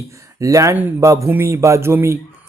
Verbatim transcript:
land বা ভূমি বা জমি